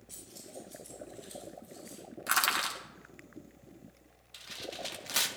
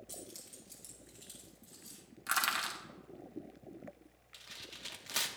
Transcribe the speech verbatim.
(no speech)